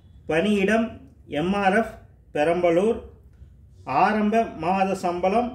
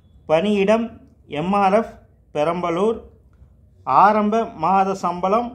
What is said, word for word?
பணியிடம் எம்ஆர்எஃப் பெரம்பலூர். ஆரம்ப மாத சம்பளம்